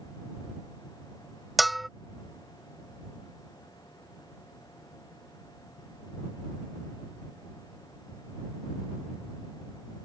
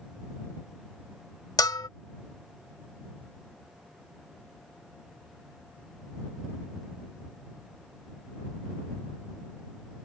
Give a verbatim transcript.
(no speech)